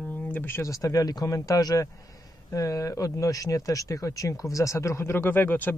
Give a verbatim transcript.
gdybyście zostawiali komentarze odnośnie też tych odcinków zasad ruchu drogowego, co